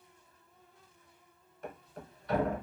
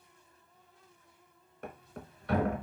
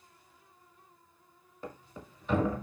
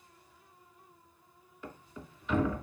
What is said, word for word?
(no speech)